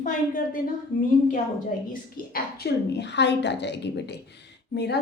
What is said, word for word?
Find कर देना, mean क्या हो जाएगी इसकी, एक्चुअल में हाइट आ जाएगी बेटे। मेरा